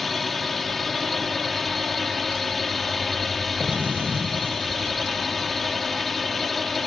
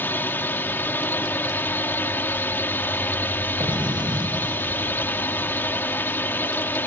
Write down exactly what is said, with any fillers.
(no speech)